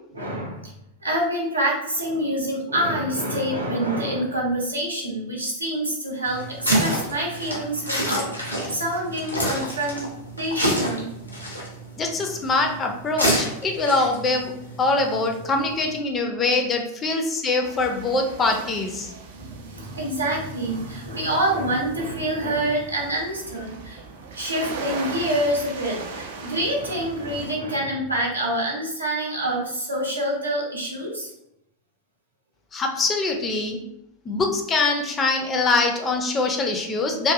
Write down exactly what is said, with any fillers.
I've been practicing using I statement in conversation, which seems to help express my feelings without sounding confrontational. That's a smart approach. It will all be all about communicating in a way that feels safe for both parties. Exactly. We all want to feel heard and understood. Shifting gears a bit, do you think reading can impact our understanding of societal issues? Absolutely. Books can shine a light on social issues that